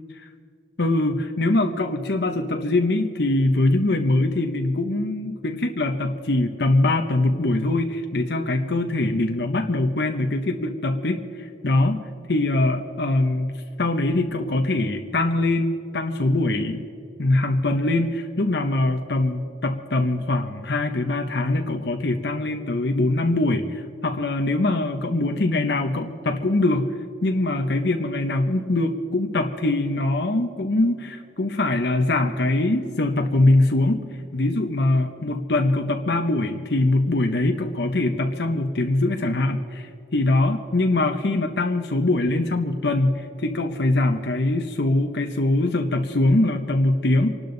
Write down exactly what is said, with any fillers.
Ừ, nếu mà cậu chưa bao giờ tập gym ý, thì với những người mới thì mình cũng khuyến khích là tập chỉ tầm ba tuần một buổi thôi để cho cái cơ thể mình nó bắt đầu quen với cái việc luyện tập ấy. Đó thì ờ, ờ, sau đấy thì cậu có thể tăng lên tăng số buổi hàng tuần lên, lúc nào mà tầm tập tầm khoảng hai tới ba tháng thì cậu có thể tăng lên tới bốn năm buổi, hoặc là nếu mà cậu muốn thì ngày nào cậu tập cũng được. Nhưng mà cái việc mà ngày nào cũng được cũng tập thì nó cũng cũng phải là giảm cái giờ tập của mình xuống. Ví dụ mà một tuần cậu tập ba buổi thì một buổi đấy cậu có thể tập trong một tiếng rưỡi chẳng hạn. Thì đó, nhưng mà khi mà tăng số buổi lên trong một tuần thì cậu phải giảm cái số cái số giờ tập xuống là tầm một tiếng.